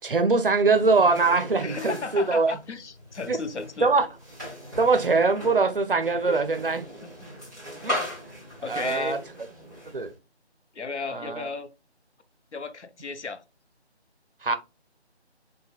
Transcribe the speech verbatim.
全部三个字哦，哪来两个字的哦？层次层次。怎么？怎么全部都是三个字的？现在 ？OK。是。要不要？要不要？要不要看揭晓？好。